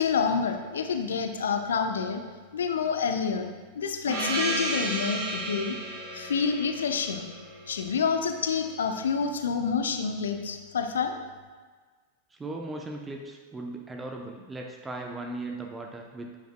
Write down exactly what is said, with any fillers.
stay longer. If it gets uh, crowded, we move earlier. This flexibility will make the game feel refreshing. Should we also take a few slow motion clips for fun? Slow motion clips would be adorable. Let's try one near the water with